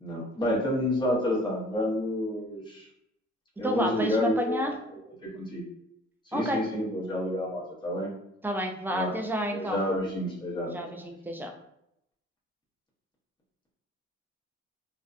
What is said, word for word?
Não. Bem, estamos a atrasar. Vamos. Então vá, vais-me apanhar? Vou ter contigo. Sim, Ok. sim, sim. Vou já ligar a moto, está bem? Tá bem, vá, Vá. até já então. Já, beijinhos, até já. Já, beijinho, até já.